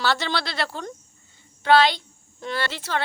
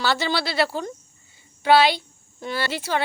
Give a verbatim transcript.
মাঝের মধ্যে দেখুন প্রায় দিচ্ছি